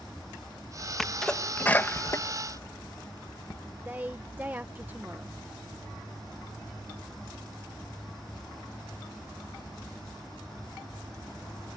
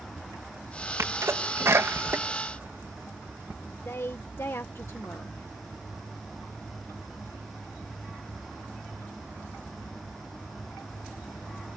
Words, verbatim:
Day, day after tomorrow.